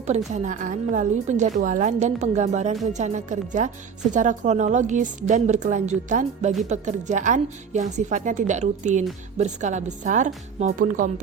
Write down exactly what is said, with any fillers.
perencanaan melalui penjadwalan dan penggambaran rencana kerja secara kronologis dan berkelanjutan bagi pekerjaan yang sifatnya tidak rutin, berskala besar maupun kompleks.